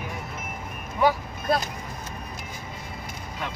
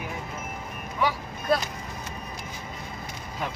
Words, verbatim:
Wah, enggak.